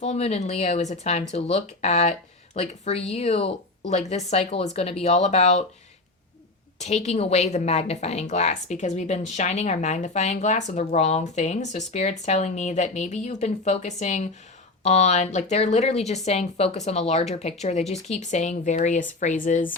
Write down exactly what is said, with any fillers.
full moon in Leo is a time to look at, like for you, like this cycle is going to be all about taking away the magnifying glass, because we've been shining our magnifying glass on the wrong things. So Spirit's telling me that maybe you've been focusing on, like they're literally just saying focus on the larger picture. They just keep saying various phrases